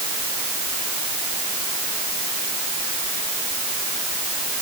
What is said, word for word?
(no speech)